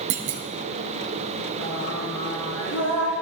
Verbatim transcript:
(no speech)